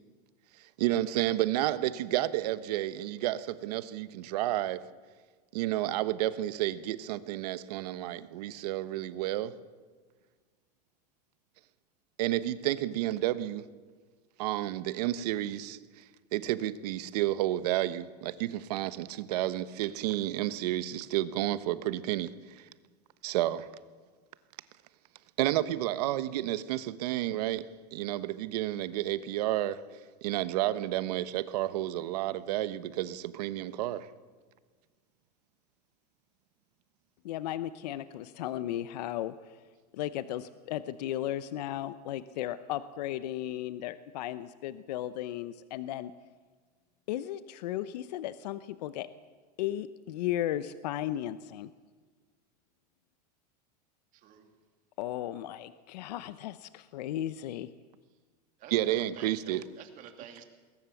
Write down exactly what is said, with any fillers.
You know what I'm saying? But now that you got the F J and you got something else that you can drive, you know, I would definitely say get something that's going to, like, resell really well. And if you think of B M W, um, the M Series, they typically still hold value. Like, you can find some two thousand fifteen M Series is still going for a pretty penny. So, and I know people are like, oh, you're getting an expensive thing, right? You know, but if you're getting a good A P R, you're not driving it that much, that car holds a lot of value because it's a premium car. Yeah, my mechanic was telling me how, like, at those at the dealers now, like, they're upgrading, they're buying these big buildings, and then, is it true? He said that some people get eight years financing. True. Oh my God, that's crazy. That's yeah, they increased it. That's been a thing